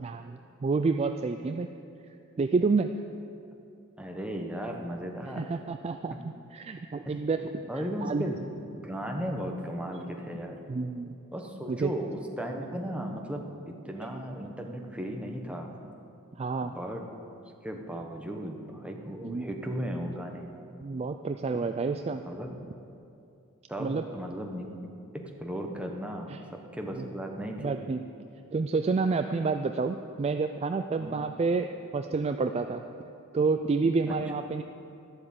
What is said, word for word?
हाँ, वो भी बहुत सही थी भाई। देखी तुमने? अरे यार मजेदार। एक बार और एकदम उसके आज। गाने बहुत कमाल के थे यार। हम्म, और मुझे। सोचो उस टाइम पे ना मतलब इतना इंटरनेट फ्री नहीं था, हाँ। बट उसके बावजूद भाई वो हम्म, हिट हुए हैं वो गाने। बहुत प्रचार हुआ है भाई उसका। मतलब तब मतलब मतलब म्यूजिक एक्सप्लोर करना सबके बस की बात नहीं थी। बात नहीं। तुम सोचो ना, मैं अपनी बात बताऊं। मैं जब था ना तब हम्म, वहाँ पे हॉस्टल में पढ़ता था। तो टीवी भी हमारे अच्छा। वहाँ पे नहीं।